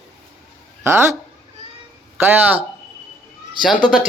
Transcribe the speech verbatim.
हां काय शांतता